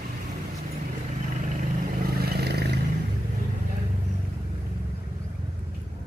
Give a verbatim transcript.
(no speech)